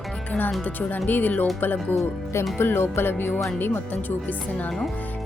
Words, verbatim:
ఇక్కడ అంతా చూడండి, ఇది లోపల టెంపుల్ లోపల వ్యూ అండి, మొత్తం చూపిస్తున్నాను.